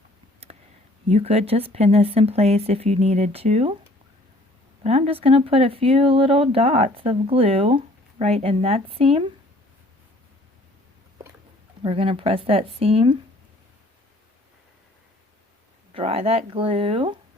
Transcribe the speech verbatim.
You could just pin this in place if you needed to, but I'm just going to put a few little dots of glue right in that seam. We're going to press that seam, dry that glue,